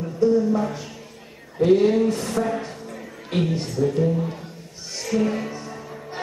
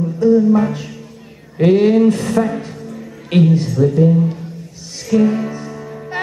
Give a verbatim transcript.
earn much. In fact, he's flipping scarce.